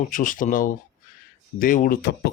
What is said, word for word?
చూస్తున్నావు. దేవుడు తప్ప